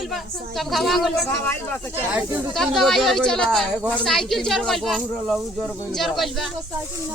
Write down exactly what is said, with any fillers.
सब घवा गल सब दवाई चलत साइकिल जर गइल बा जर गइल बा